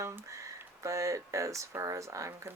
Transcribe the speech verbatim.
But as far as I'm concerned,